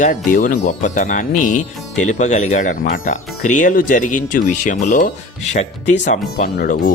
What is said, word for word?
దేవుని గొప్పతనాన్ని తెలుపగలిగాడనమాట. క్రియలు జరిగించు విషయములో శక్తి సంపన్నుడవు.